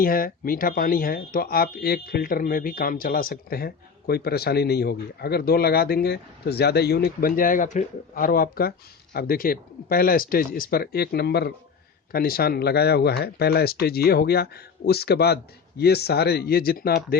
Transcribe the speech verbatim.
है, मीठा पानी है, तो आप एक फ़िल्टर में भी काम चला सकते हैं, कोई परेशानी नहीं होगी। अगर दो लगा देंगे तो ज़्यादा यूनिक बन जाएगा फिर आर ओ आपका। अब देखिए पहला स्टेज, इस पर एक नंबर का निशान लगाया हुआ है, पहला स्टेज ये हो गया। उसके बाद ये सारे, ये जितना आप देख